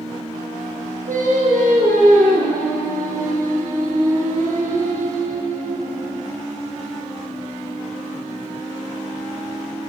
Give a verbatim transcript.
(no speech)